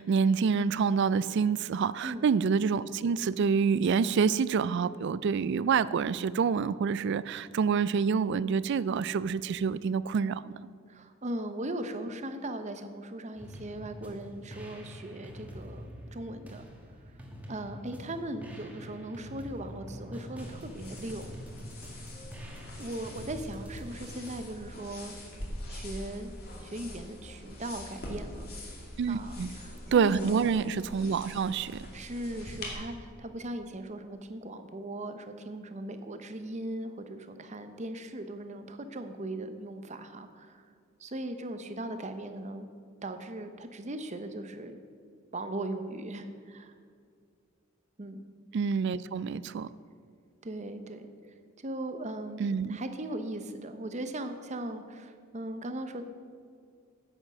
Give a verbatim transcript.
年轻人创造的新词哈。那你觉得这种新词对于语言学习者哈，比如对于外国人学中文，或者是中国人学英文，你觉得这个是不是其实有一定的困扰呢？嗯，我有时候刷到在小红书上一些外国人说学这个中文的，呃，诶，他们有的时候能说这个网络词汇说的特别溜。我我在想是不是现在就是说学学语言的渠道改变了，嗯啊，对，很多人也是从网上学。是是，他他不像以前说什么听广播，说听什么美国之音，或者说看电视，都是那种特正规的用法哈。所以这种渠道的改变，可能导致他直接学的就是网络用语。嗯，嗯，没错没错。对对，就嗯，嗯。还挺有意思的。我觉得像像嗯，刚刚说